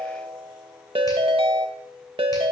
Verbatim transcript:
(no speech)